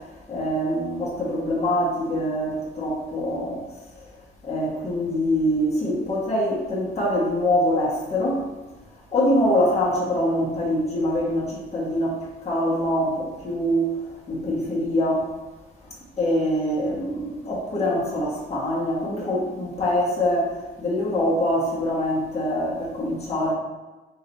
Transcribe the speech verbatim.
eh, queste problematiche purtroppo, eh, quindi sì, potrei tentare di nuovo l'estero, o di nuovo la Francia, però non Parigi, magari una cittadina più calma, un po' più in periferia, e, oppure non so, la Spagna, comunque un paese dell'Europa sicuramente per cominciare.